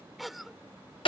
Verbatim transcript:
(no speech)